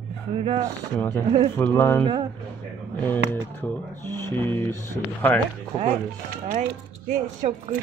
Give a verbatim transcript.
すみません。フラン、えっと、シース、はい、ここです。はい。で、食